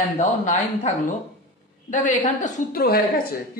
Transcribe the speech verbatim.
দাও নাইন থাকলো। দেখো এখানটা সূত্র হয়ে গেছে।